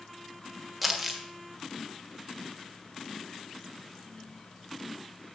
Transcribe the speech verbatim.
(no speech)